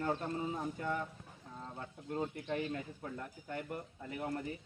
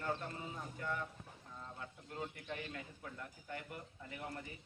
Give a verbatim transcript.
होता म्हणून आमच्या व्हॉट्सअप ग्रुपवरती काही मेसेज पडला की साहेब आलेगावमध्ये